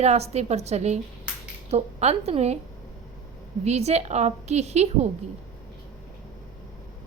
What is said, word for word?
रास्ते पर चले तो अंत में विजय आपकी ही होगी।